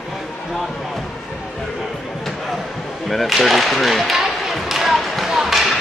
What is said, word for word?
Minute thirty-three.